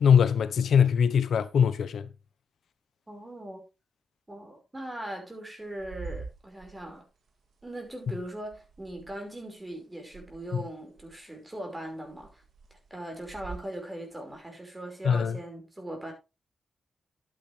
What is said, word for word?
弄个什么几千的 P P T 出来糊弄学生。哦哦，那就是我想想，那就比如说你刚进去也是不用就是坐班的吗？呃，就上完课就可以走吗？还是说需要呃，先坐班？